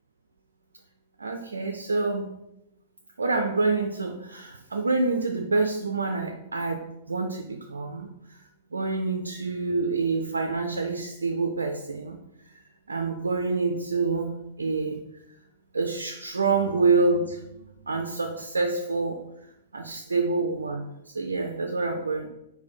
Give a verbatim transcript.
Okay, so what I'm growing into, I'm growing into the best woman I, I want to become, going into a financially stable person. I'm going into a a strong-willed and successful and stable woman. So yeah, that's what I'm going.